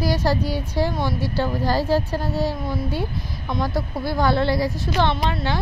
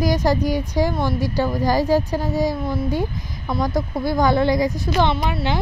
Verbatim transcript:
দিয়ে সাজিয়েছে মন্দিরটা, বোঝাই যাচ্ছে না যে মন্দির। আমার তো খুবই ভালো লেগেছে, শুধু আমার না